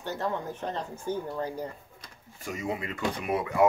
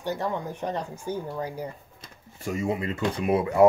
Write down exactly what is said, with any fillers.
I think I'm gonna make sure I got some seasoning right there. So you want me to put some more?